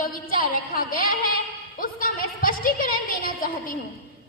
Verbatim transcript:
जो विचार रखा गया है उसका मैं स्पष्टीकरण देना चाहती हूँ।